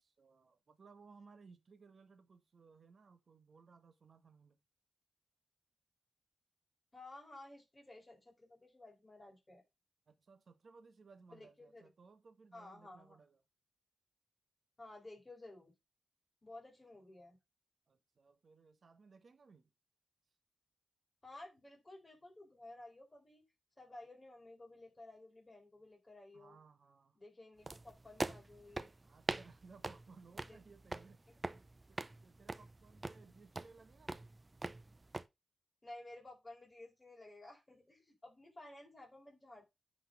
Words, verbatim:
अच्छा, मतलब वो हमारे हिस्ट्री के रिलेटेड कुछ है ना, कुछ बोल रहा था, सुना था मैंने। हाँ हाँ, हिस्ट्री पे छ- छत्रपति शिवाजी महाराज पे है। अच्छा, छत्रपति शिवाजी तो महाराज है, देखियो अच्छा जरूर। तो तो फिर हाँ जरूर हाँ देखना हाँ। पड़ेगा। हाँ देखियो जरूर। बहुत अच्छी मूवी है। अच्छा, फिर साथ में देखेंगे भी। हाँ बिल्कुल बिल्कुल, तू घर आइयो कभी। सब आइयो, अपनी मम्मी को भी लेकर आइयो, अपनी बहन को भी लेकर आइयो। हाँ हाँ। देखेंगे, पॉपकॉर्न बना दूंगी। अच्छा राजा पॉपकॉर्न हो दे- चाहिए पहले। ते- तेरे पॉपकॉर्न पे जीएसटी लगेगा। नहीं, मेरे पॉपकॉर्न में जी एस टी नहीं लगेगा। अपनी फाइनेंस यहाँ पर मत झाड़।